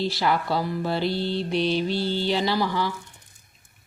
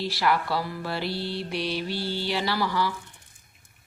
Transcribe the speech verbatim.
शाकंभरी देवीय नमः।